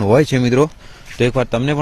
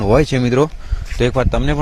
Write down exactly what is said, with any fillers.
હોય છે મિત્રો, તો એકવાર તમને પણ